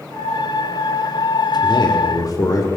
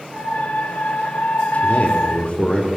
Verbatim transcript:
Today or forever.